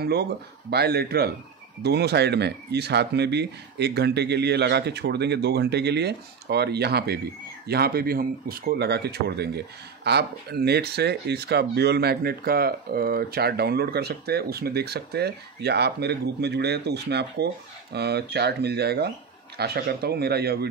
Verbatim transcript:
हम लोग बायलेटरल दोनों साइड में, इस हाथ में भी एक घंटे के लिए लगा के छोड़ देंगे, दो घंटे के लिए, और यहाँ पे भी यहाँ पे भी हम उसको लगा के छोड़ देंगे। आप नेट से इसका ब्यूल मैग्नेट का चार्ट डाउनलोड कर सकते हैं, उसमें देख सकते हैं, या आप मेरे ग्रुप में जुड़े हैं तो उसमें आपको चार्ट मिल जाएगा। आशा करता हूँ मेरा यह वीडियो